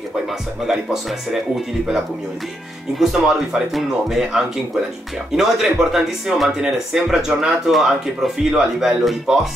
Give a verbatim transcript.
che poi magari possono essere utili per la community. In questo modo vi farete un nome anche in quella nicchia. Inoltre è importantissimo mantenere sempre aggiornato anche il profilo a livello di post